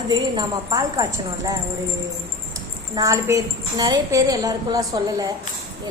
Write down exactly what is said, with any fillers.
அது நம்ம பால் காய்ச்சணும்ல, ஒரு நாலு பேர், நிறைய பேர் எல்லாருக்குலாம் சொல்லலை.